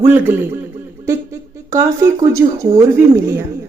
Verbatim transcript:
ਗੁਲਗੁਲੇ ਤੇ ਕਾਫੀ ਕੁਝ ਹੋਰ ਵੀ ਮਿਲਿਆ।